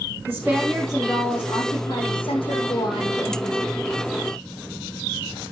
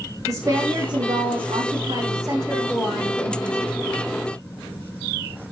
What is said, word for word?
The Spaniards and Gauls occupied central Guadalcanal.